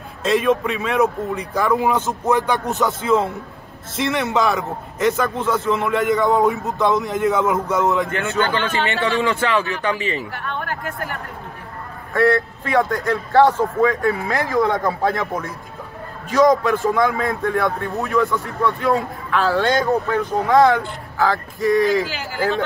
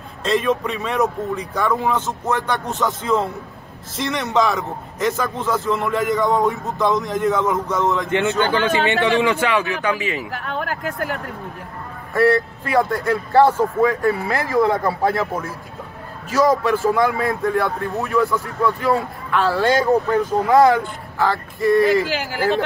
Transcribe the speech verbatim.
Ellos primero publicaron una supuesta acusación, sin embargo, esa acusación no le ha llegado a los imputados ni ha llegado al juzgado de la instrucción. ¿Tiene usted conocimiento de unos audios también? ¿Ahora qué se le atribuye? Eh, fíjate, el caso fue en medio de la campaña política. Yo personalmente le atribuyo esa situación al ego personal, a que... ¿De quién? ¿El ego el,